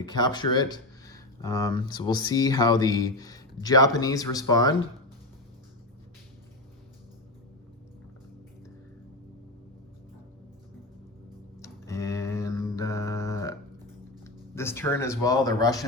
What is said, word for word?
capture it. Um, so we'll see how the Japanese respond. And uh, this turn as well, the Russian